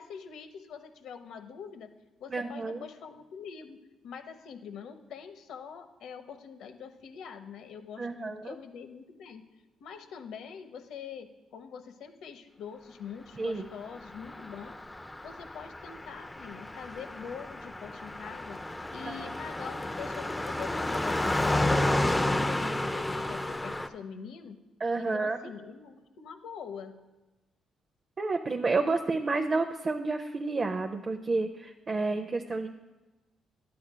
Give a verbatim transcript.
esses vídeos, se você tiver alguma dúvida, você pode Aham. depois falar comigo. Mas assim, prima, não tem só é, oportunidade do afiliado, né? Eu gosto muito que eu Aham. me dei muito bem. Mas também, você, como você sempre fez doces muito Sim. gostosos, muito bons, você pode tentar, prima, fazer bolo de pote em casa e mandar para pessoa que você conhece. Você falou que vai fazer é, é com seu menino, então assim, Aham. eu acho uma boa. É, prima, eu gostei mais da opção de afiliado, porque é, em questão de